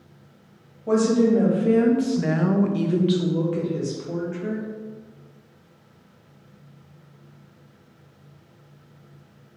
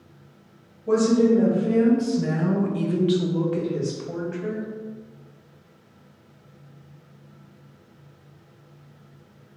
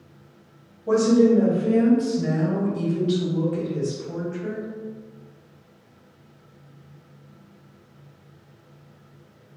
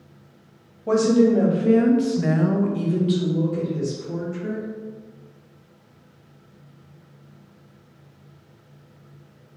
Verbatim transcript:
Was it an offense now even to look at his portrait?